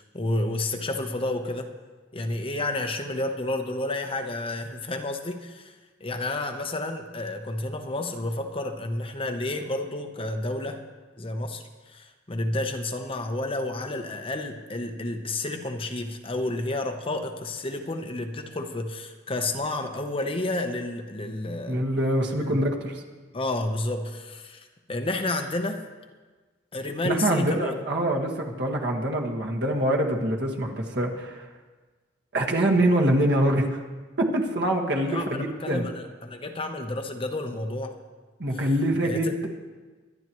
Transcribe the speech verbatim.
و- واستكشاف الفضاء وكده. يعني ايه يعني عشرين مليار دولار دول ولا اي حاجه؟ فاهم قصدي؟ يعني انا مثلا آه، كنت هنا في مصر بفكر ان احنا ليه برضو كدوله زي مصر ما نبداش نصنع ولو على الاقل ال- ال- السيليكون شيث، او اللي هي رقائق السيليكون اللي بتدخل في كصناعه اوليه لل, لل... للسيمي كوندكتورز. اه بالظبط. ان احنا عندنا ان رمال احنا سيليكون عندنا، و... اه لسه كنت اقول لك، عندنا عندنا الموارد اللي تسمح، بس هتلاقيها منين ولا منين يا راجل؟ الصناعة اه مكلفة ما انا بتكلم، جدا. انا انا جيت اعمل دراسه جدوى للموضوع. مكلفة لقيت جدا.